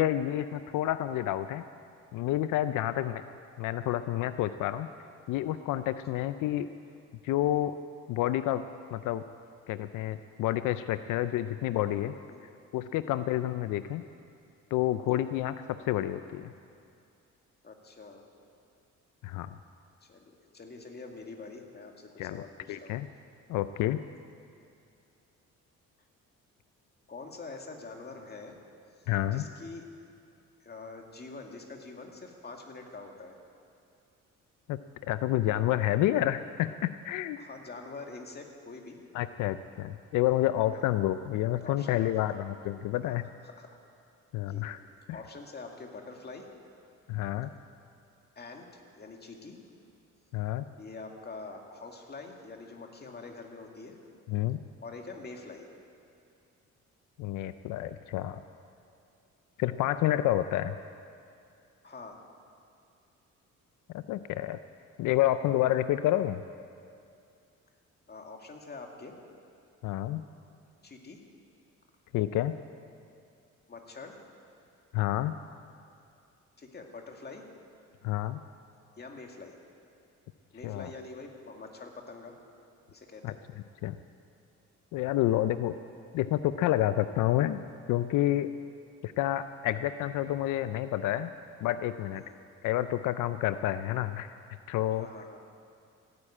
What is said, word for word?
ये इसमें थोड़ा सा मुझे डाउट है, मेरी शायद जहाँ तक मैं मैंने थोड़ा सा मैं सोच पा रहा हूँ, ये उस कॉन्टेक्स्ट में है कि जो बॉडी का मतलब क्या कहते हैं बॉडी का स्ट्रक्चर है, जो जितनी बॉडी है उसके कंपैरिजन में देखें तो घोड़ी की आँख सबसे बड़ी होती है। अच्छा हाँ चलिए चलिए अब मेरी बारी, मैं आपसे चलो ठीक है ओके। कौन सा ऐसा जानवर है हाँ जिसकी जीवन जिसका जीवन सिर्फ पाँच मिनट का होता है? ऐसा कोई जानवर है भी यार? हाँ जानवर इंसेक्ट कोई भी। अच्छा अच्छा एक बार मुझे ऑप्शन दो, ये मैं सुन पहली बार रहा हूँ क्योंकि पता है। हाँ ऑप्शन है आपके बटरफ्लाई, हाँ एंट यानी चींटी, हाँ ये आपका हाउस फ्लाई यानी जो मक्खी हमारे घर में होती है, और एक है मे फ्लाई। मे फ्लाई अच्छा सिर्फ पाँच मिनट का होता है? हाँ ऐसा क्या है, एक बार ऑप्शन दोबारा रिपीट करोगे? ऑप्शन है आपके हाँ चींटी, ठीक है, मच्छर, हाँ ठीक है, बटरफ्लाई, हाँ या मे फ्लाई। मे फ्लाई यानी भाई मच्छर पतंगा इसे कहते हैं। अच्छा अच्छा तो यार लो देखो इसमें तुक्का लगा सकता हूँ मैं, क्योंकि इसका एग्जैक्ट आंसर तो मुझे नहीं पता है, बट एक मिनट कई बार तुक्का काम करता है है ना। तो